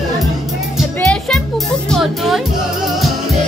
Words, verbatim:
Beijo, é pro foto.